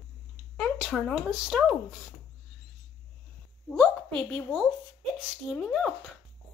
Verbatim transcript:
and turn on the stove. Look, baby wolf, it's steaming up.